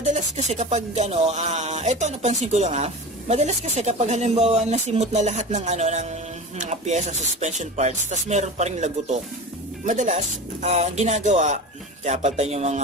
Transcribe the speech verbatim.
Madalas kasi kapag ano, uh, ito napansin ko lang ha, madalas kasi kapag halimbawa nasimot na lahat ng ano ng mga piyesa, suspension parts, tas meron pa ring lagutok, madalas uh, ginagawa, kaya palitan yung mga